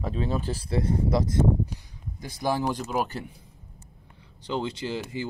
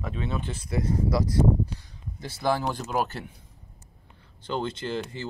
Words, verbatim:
and we noticed that this line was broken, so which uh, he